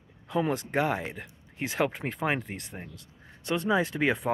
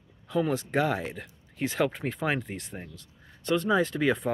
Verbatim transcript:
homeless guide. He's helped me find these things. So it's nice to be a